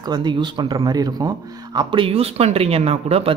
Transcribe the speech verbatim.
வந்து யூஸ் பண்ணுற மாதிரி இருக்கும். அப்படி யூஸ் பண்ணுறீங்கன்னா கூட